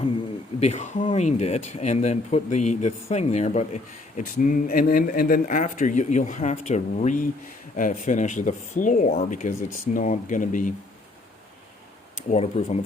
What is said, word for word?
um, behind it and then put the, the thing there, but it, it's and then and then after you you'll have to refinish uh, the floor because it's not going to be waterproof on the